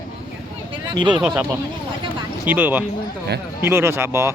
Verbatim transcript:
มีเบอร์โทรศัพท์บ่มีเบอร์บ่มีเบอร์โทรศัพท์บ่